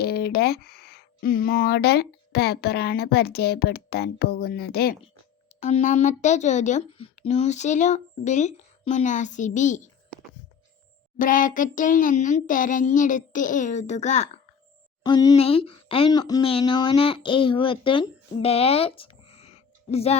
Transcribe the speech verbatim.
എയുടെ മോഡൽ പേപ്പറാണ് പരിചയപ്പെടുത്താൻ പോകുന്നത്. ഒന്നാമത്തെ ചോദ്യം, നൂസിലു ബിൽ മുനാസിബി. ബ്രാക്കറ്റിൽ നിന്നും തിരഞ്ഞെടുത്ത് എഴുതുക. ഒന്ന്, അൽ മുഅ്മിനൂന ഇഖ്വത്തുൻ ഡാഷ്